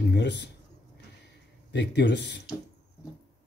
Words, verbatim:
Bilmiyoruz. Bekliyoruz.